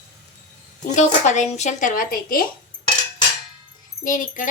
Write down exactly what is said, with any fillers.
ఇంకా ఒక పదిహేను నిమిషాల తర్వాత అయితే నేను ఇక్కడ